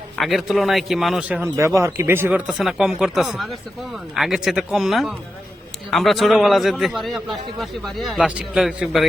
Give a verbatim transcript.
আগের তুলনায় কি মানুষ এখন ব্যবহার কি বেশি করতেছে না কম করতেছে? আগের চাইতে কম না? আমরা ছোটবেলা যে প্লাস্টিক প্লাস্টিক